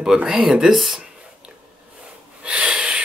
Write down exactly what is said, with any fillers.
But man, this